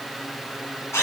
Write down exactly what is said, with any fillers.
(no speech)